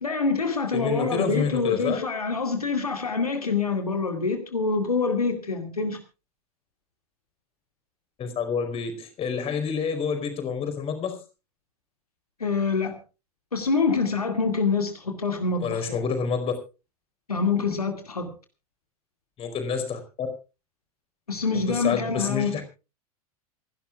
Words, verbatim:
لا يعني تنفع في تبقى منه بره كده وفي البيت، منه كده، صح؟ وتنفع يعني قصدي تنفع في أماكن يعني بره البيت وجوه البيت يعني تنفع. تنفع جوه البيت. الحاجه دي اللي هي جوه البيت تبقى موجوده في المطبخ آه لا، بس ممكن ساعات ممكن الناس تحطها في ولا المطبخ مش يعني. موجوده في المطبخ؟ يعني ممكن ساعات تتحط، ممكن الناس تحطها. بس مش ممكن ده ساعات، بس مكانها مش يعني.